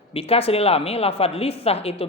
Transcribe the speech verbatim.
Bikasril lami lafadz lisah itu